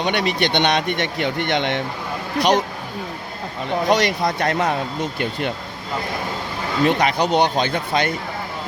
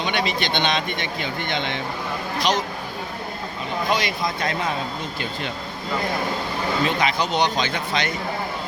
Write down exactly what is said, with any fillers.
ไม่ได้มีเจตนาที่จะเกี่ยวที่จะอะไรเขาเขาเองพอใจมากลูกเกี่ยวเชือกมีโอกาสเขาบอกว่าขออีกสักไฟ